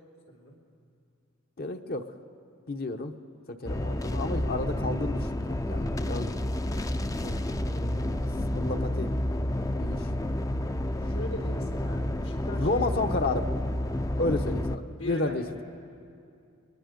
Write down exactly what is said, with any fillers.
Gerek yok. Gidiyorum. Joker'e. Ama arada kaldığını düşünüyorum. Yani biraz sırlamatayım. Roma son kararım. Öyle söyleyeyim sana. Birden değiştirdim.